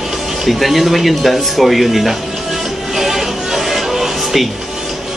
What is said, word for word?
Tignan nyo naman yung dance choreo nila. Stig.